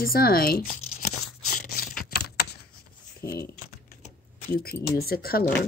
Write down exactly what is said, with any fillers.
design. Okay, you can use a color.